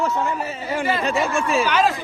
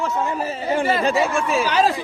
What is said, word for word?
করছে